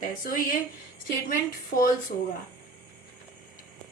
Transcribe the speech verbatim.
सकता है। सो so, ये स्टेटमेंट फॉल्स होगा।